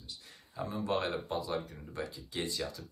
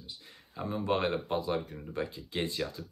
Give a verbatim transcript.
Ja, mən vaxt elə bazar günüdür, bəlkə gec yatıb